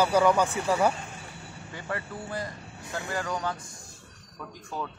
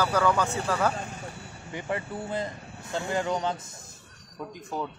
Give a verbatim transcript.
आपका raw marks कितना था? पेपर टू में सर मेरा रॉ मार्क्स फोर्टी फोर था।